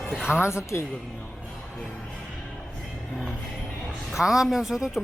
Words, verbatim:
강한 성격이거든요. 네. 네. 강하면서도 좀